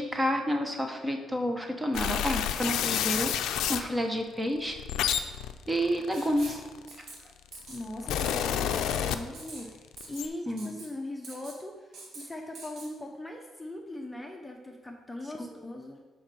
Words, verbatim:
carne ela só fritou, fritou nada. Bom, foi na frigideira um filé de peixe e legumes. Nossa, e tipo hum. assim, um risoto de certa forma um pouco mais simples, né? Deve ter ficado tão Sim. gostoso.